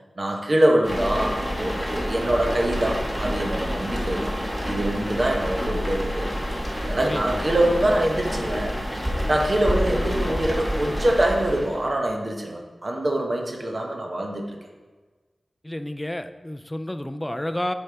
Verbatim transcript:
நான் கீழே விழுந்தா என்னோட கை தான், அது என்னோட நம்பிக்கை, இது ரெண்டு தான் என்னோட பொறுப்பு இருக்குது. எனக்கு நான் கீழே விழுந்தா நான் எந்திரிச்சிருவேன். நான் கீழே விழுந்து எந்திரிக்க முடியாது, கொஞ்சம் டைம் இருக்கும், ஆனால் நான் எந்திரிச்சிருவேன். அந்த ஒரு மைண்ட் செட்டில் தாங்க நான் வாழ்ந்துட்டுருக்கேன். இல்லை, நீங்கள் சொன்னது ரொம்ப அழகாக